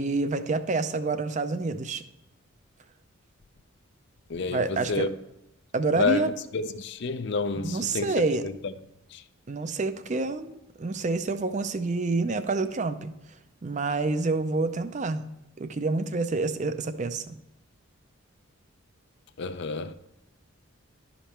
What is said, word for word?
E vai ter a peça agora nos Estados Unidos. E aí Vai- acho que eu você vai adoraria. conseguir assistir? Não, Não tem que se sei. apresentar. Não sei porque. Não sei se eu vou conseguir ir, né, por causa do Trump. Mas eu vou tentar. Eu queria muito ver essa, essa essa peça. Aham.